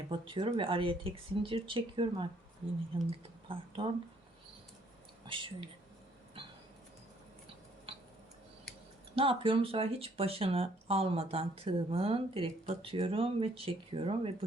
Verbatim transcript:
batıyorum ve araya tek zincir çekiyorum. Ay, yine yanıldım, pardon. Şöyle. Ne yapıyorum? Bu sefer hiç başını almadan tığımın direkt batıyorum ve çekiyorum ve bu